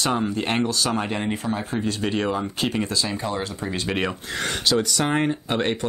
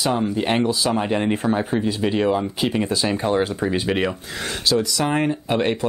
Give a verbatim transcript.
sum, the angle sum identity from my previous video. I'm keeping it the same color as the previous video. So it's sine of a plus